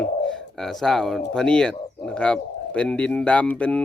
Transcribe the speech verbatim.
อ่าสร้างพะเนียดนะครับเป็นดินดำเป็น